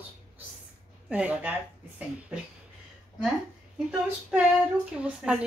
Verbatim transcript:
É. Devagar e sempre, né? Então, eu espero que vocês...